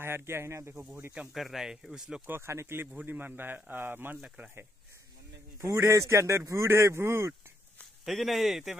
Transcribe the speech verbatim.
Higher गया है ना, देखो बॉडी कम कर रहा है, उस लोग को खाने के लिए भूत ही मन रहा है, आ, मन लग रहा है। फूड है इसके अंदर, फूड है, भूत है कि नहीं?